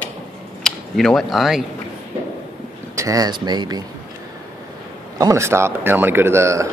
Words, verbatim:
You know what? I... Taz, maybe. I'm going to stop and I'm going to go to the